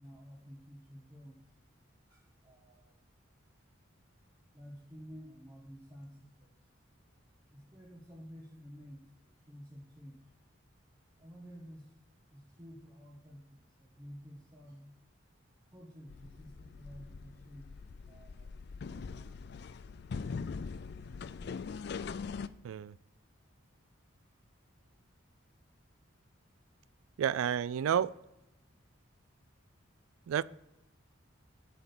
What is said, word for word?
Now up in feature films, uh, live streaming and modern sound systems. The spirit of celebration remains, but tools have changed. I wonder if this is true for all countries. Like, do you think some cultures resist the technological change? Mm. Yeah, and you know that